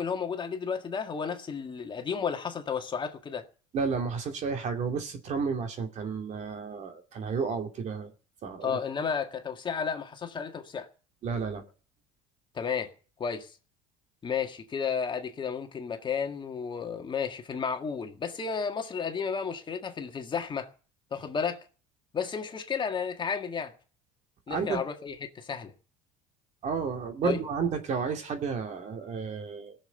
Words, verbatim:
اللي هو موجود عليه دلوقتي ده هو نفس ال- القديم ولا حصل توسعات وكده؟ لا لا، ما حصلش اي حاجه، هو بس اترمم عشان كان آه، كان هيقع وكده ف اه انما كتوسعه لا، ما حصلش عليه توسعه. لا لا لا. تمام، كويس. ماشي كده، ادي كده ممكن مكان وماشي في المعقول. بس هي مصر القديمه بقى مشكلتها في ال- في الزحمه، تاخد بالك. بس مش مشكله، انا نتعامل يعني، نركن عربيه عندك في اي حته سهله. اه برضو طيب. عندك لو عايز حاجه آه،